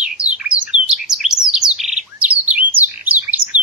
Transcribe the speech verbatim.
(no speech)